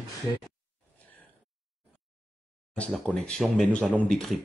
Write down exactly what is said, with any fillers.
fait la connexion, mais nous allons décrypter